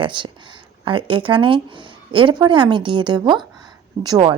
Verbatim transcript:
গেছে। আর এখানে এরপরে আমি দিয়ে দেব জল।